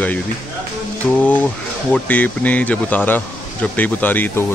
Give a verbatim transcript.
आई हुई थी, तो वो टेप ने जब उतारा जब टेप उतारी तो